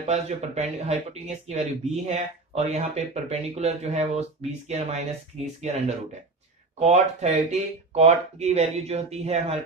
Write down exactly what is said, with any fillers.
पास जो हाइपोटेन्यूस की value b है और यहाँ पे परपेंडिकुलर जो है वो b square minus three square under root है। कॉट थर्टी, कॉट की वैल्यू जो होती है हमारे